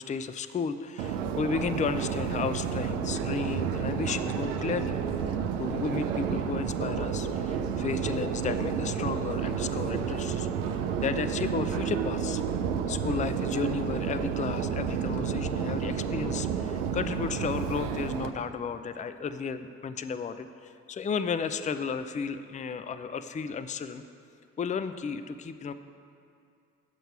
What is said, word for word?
days of school, we begin to understand our strengths, dreams, and ambitions more clearly. We meet people who inspire us, face challenges that make us stronger, and discover interests that that shape our future paths. School life is a journey where every class, every conversation, and every experience contributes to our growth. There is no doubt about that. I earlier mentioned about it. So even when I struggle or I feel uh, or, or feel uncertain, we learn key to keep you know